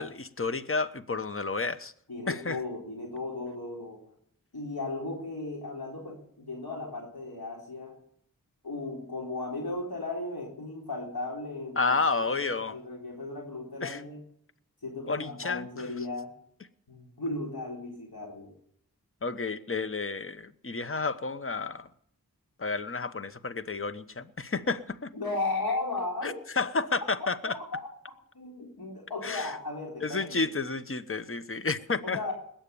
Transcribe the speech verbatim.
histórica y por donde lo veas. Tiene todo, tiene todo, todo, todo, todo. Y algo que, hablando, pues, yendo a la parte de Asia, uh, como a mí me gusta el anime, esto es infaltable en Ah, cualquier, en obvio. cualquier persona que le guste el anime. Siento que Japón Oricha. sería brutal visitarlo. Ok, le, le irías a Japón a pagarle a una japonesa para que te diga Onicha. No, va. O sea, a ver, te Es un explico. chiste, es un chiste, sí, sí. O sea,